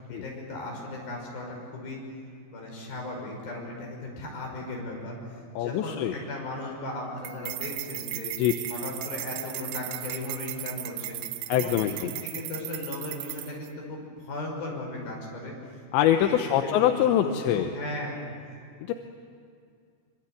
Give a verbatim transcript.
এটা কিন্তু আসলে কাজ করাটা খুবই মানে স্বাভাবিক। কারণ এটা কিন্তু একটা আবেগের ব্যাপার। যখন অবশ্যই। একটা মানুষ বা আপনারা যারা দেখছেন যে জি। হঠাৎ করে এতগুলো টাকা সে এইভাবে ইনকাম করছে, তখন একদম, ওই একদম। ক্ষেত্রে কিন্তু আসলে লোভের বিষয়টা কিন্তু খুব ভয়ংকরভাবে কাজ করে। আর এটা যেটাই তো সচরাচর হচ্ছে। হ্যাঁ। এটা